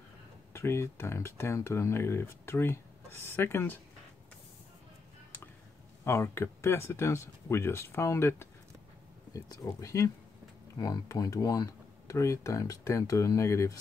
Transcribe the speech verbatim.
three times ten to the negative three seconds. Our capacitance, we just found it, it's over here, one point one three times ten to the negative